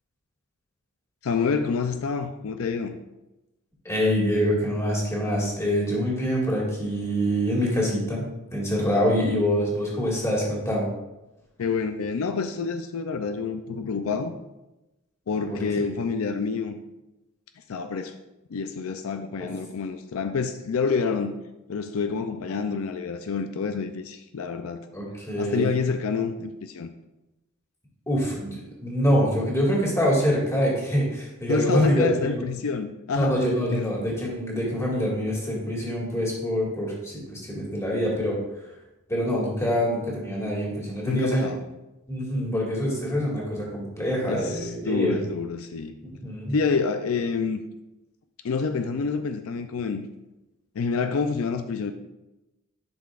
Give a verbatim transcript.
Samuel, ¿cómo has estado? ¿Cómo te ha ido? Hey Diego, ¿qué más? ¿Qué más? Eh, yo muy bien por aquí en mi casita, encerrado. ¿Y, y vos, vos cómo estás? Contame. Qué bueno, que no, pues estos días estuve, la verdad, yo un poco preocupado ¿Por porque un qué? familiar mío estaba preso y estos días estaba acompañándolo Uf, como en los trámites, pues ya lo liberaron, pero estuve como acompañándolo en la liberación y todo eso, difícil, la verdad. ¿Has tenido a ok. alguien cercano en prisión? Uf, y- no, yo, yo creo que he estado cerca de que, de que ¿No algún estaba cerca de familiar estar en mío. prisión? No, Ah, no, yo no, yo no, de que, un- de que un familiar mío esté en prisión, pues por, por sí, cuestiones de la vida, pero, pero no, nunca, nunca he tenido a nadie en prisión. ¿No he nunca tenido ha nadie? pasado. Ujú, porque eso es, eso es una cosa compleja Es de duro, vivir. es duro, sí. Ujú. Sí, hay- hay, em, y no sé, pensando en eso, pensé también como en, en general, cómo funcionan las prisiones